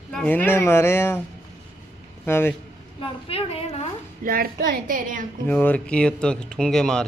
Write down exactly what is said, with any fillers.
ਇਹਨੇ ਮਾਰਿਆ ਆ ਵੇ ਲੜ ਪਏ ਹੋਣੇ ਨਾ ਲੜ ਤਾਂ ਨਹੀਂ ਤੇਰੇ ਅੰਕੂ ਹੋਰ ਕੀ ਉੱਤੋਂ ਠੂੰਗੇ ਮਾਰ